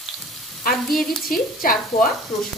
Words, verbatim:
আর দিয়ে দিচ্ছি চার কোয়া রসুন।